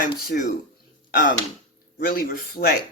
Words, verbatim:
Time to um, really reflect